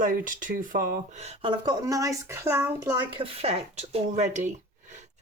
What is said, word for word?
load too far, and I've got a nice cloud-like effect already.